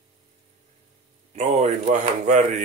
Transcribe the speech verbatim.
Noin vähän väriä.